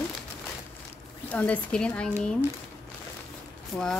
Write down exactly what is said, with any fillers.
On the screen, I mean. Wow.